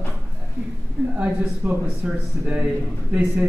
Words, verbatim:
I just spoke with C E R T S today. They say